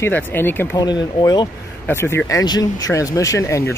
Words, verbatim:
That's any component in oil. That's with your engine, transmission, and your